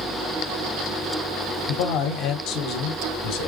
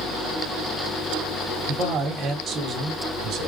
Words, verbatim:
Bare er Susan.